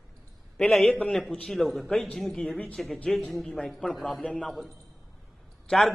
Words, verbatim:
પેલા એ તમને પૂછી લઉં કે કઈ જિંદગી એવી છે કે જે જિંદગીમાં એક પણ પ્રોબ્લેમ ના હોય? ચાર